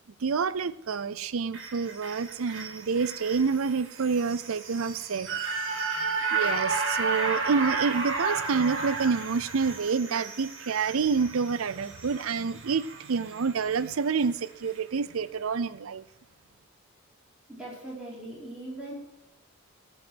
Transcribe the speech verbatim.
They are like uh, shameful words and they stay in our head for years, like you have said. Yes, so in, it becomes kind of like an emotional weight that we carry into our adulthood, and it, you know, develops our insecurities later on in life. Definitely, even